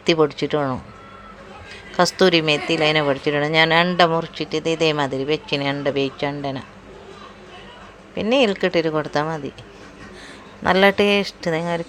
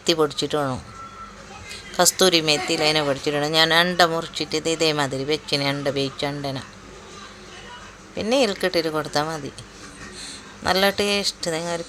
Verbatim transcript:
മെത്തി പൊടിച്ചിട്ട് വേണം, കസ്തൂരി മെത്തിയിൽ അതിനെ പൊടിച്ചിട്ട് ഞാൻ അണ്ട മുറിച്ചിട്ട് ഇത് ഇതേമാതിരി വെക്കിനെ അണ്ട വേവിച്ച അണ്ടന പിന്നെ ഇൽക്കിട്ടിട്ട് കൊടുത്താൽ മതി. നല്ല ടേസ്റ്റ്. നിങ്ങൾ